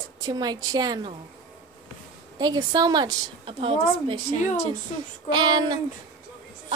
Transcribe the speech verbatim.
to my channel. Thank you so much, Apollo the Space Engine. And